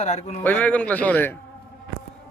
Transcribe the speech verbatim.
আর কোনো ওই মেয়ে কোন ক্লাসে পড়ে?